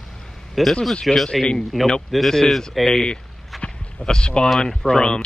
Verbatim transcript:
This, this was, was just a, nope, this, this is a, a spawn from